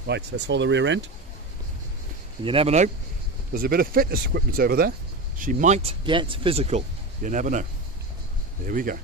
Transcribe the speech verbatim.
Right, so let's follow the rear end. And you never know, there's a bit of fitness equipment over there. She might get physical. You never know. Here we go.